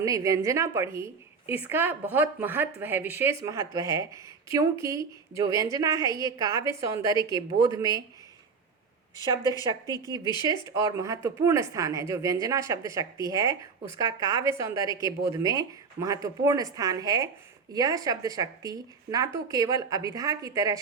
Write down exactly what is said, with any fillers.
हमने व्यंजना पढ़ी, इसका बहुत महत्व है, विशेष महत्व है, क्योंकि जो व्यंजना है ये काव्य सौंदर्य के बोध में शब्द शक्ति की विशिष्ट और महत्वपूर्ण स्थान है। जो व्यंजना शब्द शक्ति है उसका काव्य सौंदर्य के बोध में महत्वपूर्ण स्थान है। यह शब्द शक्ति ना तो केवल अभिधा की तरह